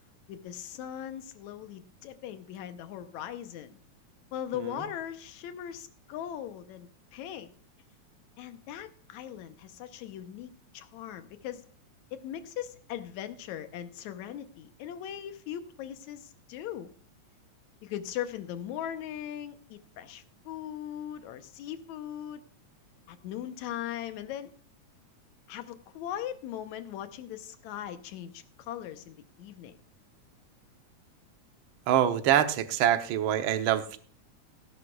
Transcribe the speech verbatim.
with the sun slowly dipping behind the horizon, while the Hmm. water shimmers gold and pink. And that island has such a unique charm because it mixes adventure and serenity in a way few places do. You could surf in the morning, eat fresh food or seafood at noontime, and then have a quiet moment watching the sky change colors in the evening. Oh, that's exactly why I love